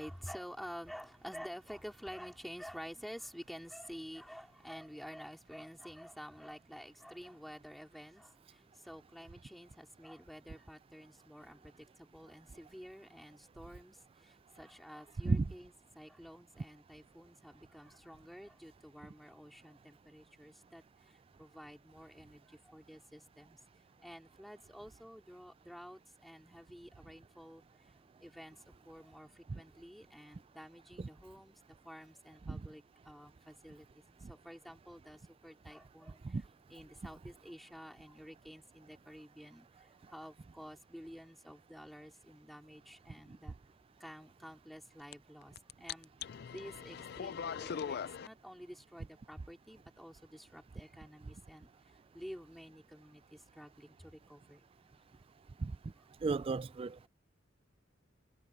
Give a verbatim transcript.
So um, as the effect of climate change rises, we can see and we are now experiencing some like, like extreme weather events. So climate change has made weather patterns more unpredictable and severe, and storms such as hurricanes, cyclones, and typhoons have become stronger due to warmer ocean temperatures that provide more energy for these systems. And floods also, draw, droughts and heavy rainfall events occur more frequently and damaging the homes, the farms, and public uh, facilities. So, for example, the super typhoon in the Southeast Asia and hurricanes in the Caribbean have caused billions of dollars in damage and uh, count- countless life lost. And these Four extreme blocks weather to the events left. not only destroy the property but also disrupt the economies and leave many communities struggling to recover. Yeah, that's great.